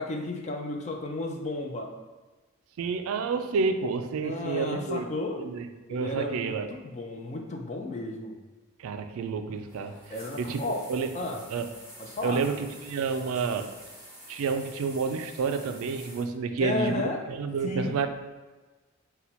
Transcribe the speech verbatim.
Aquele que ficava meio que soltando umas bombas. Sim, ah, eu sei, pô, eu sei, sim, eu Ah, sacou? lembrei. Eu Era saquei muito lá. bom, muito bom mesmo. Cara, que louco isso, cara. Eu, Era. tipo, eu, Ó, le- ah, ah, pode eu lembro que falar. tinha uma. Tinha um que tinha um modo história também, que você meio que ia Aham, desbloqueando o sim. personagem.